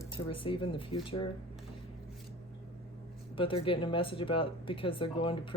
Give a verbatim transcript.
to receive in the future. But they're getting a message about because they're going to